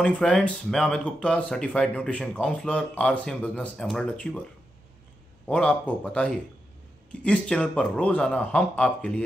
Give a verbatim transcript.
Morning friends, मैं Amit Gupta, certified nutrition counsellor, RCM business emerald achiever. और आपको पता ही है कि इस चैनल पर रोजाना हम आपके लिए